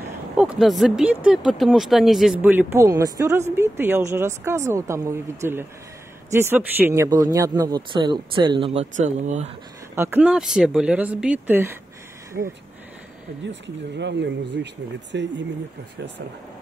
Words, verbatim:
Окна забиты, потому что они здесь были полностью разбиты. Я уже рассказывала, там вы видели. Здесь вообще не было ни одного цель, цельного целого окна. Все были разбиты. Вот. Одесский державный музычный лицей имени профессора